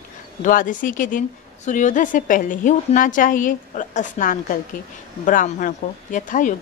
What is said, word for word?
द्वादशी के दिन सूर्योदय से पहले ही उठना चाहिए और स्नान करके ब्राह्मण को यथा योग्य